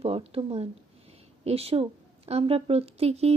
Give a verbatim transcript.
বর্তমান। এসো আমরা প্রত্যেকেই